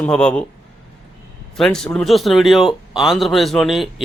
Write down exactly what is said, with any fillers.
సింహబాబు. Friends, ఇప్పుడు మీరు చూస్తున్న వీడియో ఆంధ్రప్రదేశ్లోని